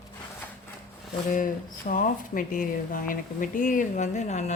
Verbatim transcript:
ஒரு soft material தான். எனக்கு மெட்டீரியல் வந்து நான்